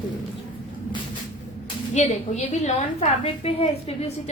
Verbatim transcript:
ये देखो, ये भी लॉन फैब्रिक पे है, इस पे भी उसी